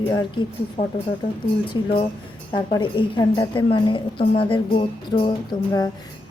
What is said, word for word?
আর কি একটু ফটো টটো তুলছিল। তারপরে এইখানটাতে মানে তোমাদের গোত্র, তোমরা